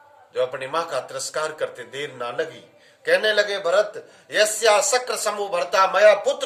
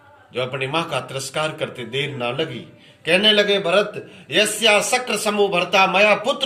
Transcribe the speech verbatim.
जो अपनी माँ का तिरस्कार करते देर ना लगी, कहने लगे भरत, यस्या शक्र समूह भरता मया पुत्र